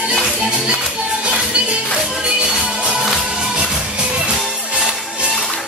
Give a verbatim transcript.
(no speech)